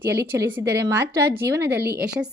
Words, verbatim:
ರೀತಿಯಲ್ಲಿ ಚಲಿಸಿದರೆ ಮಾತ್ರ ಜೀವನದಲ್ಲಿ ಯಶಸ್ಸು